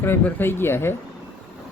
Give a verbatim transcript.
Subscriber થઈ ગયા છે.